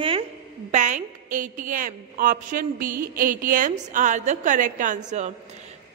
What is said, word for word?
Bank, ATM. Option B, A T Ms are the correct answer.